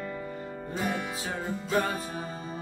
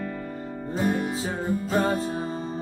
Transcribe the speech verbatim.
Let her brother